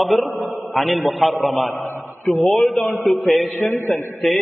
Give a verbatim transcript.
anil muharramat, to hold on to patience and stay